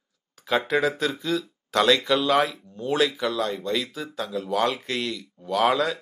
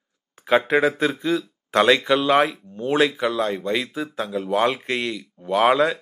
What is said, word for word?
கட்டிடத்திற்கு தலைக்கல்லாய் மூளைக்கல்லாய் வைத்து தங்கள் வாழ்க்கையை வாழ